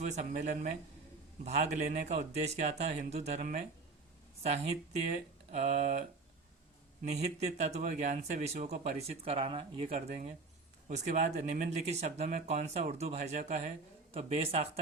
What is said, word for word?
सम्मेलन में भाग लेने का उद्देश्य क्या था? हिंदू धर्म में साहित्य निहित तत्व ज्ञान से विश्व को परिचित कराना, ये कर देंगे। उसके बाद निम्नलिखित शब्दों में कौन सा उर्दू भाषा का है? तो बेसाख्ता